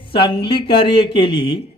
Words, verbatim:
चांगली कार्य केली